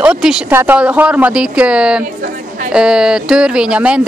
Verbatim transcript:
Ott is, tehát a harmadik ö, ö, törvény a